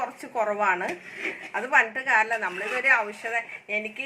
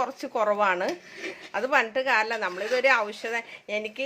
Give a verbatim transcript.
കുറച്ച് കുറവാണ്. അത് പറഞ്ഞിട്ട് കാര്യമില്ല, നമ്മളിതൊരു ഔഷധം എനിക്ക്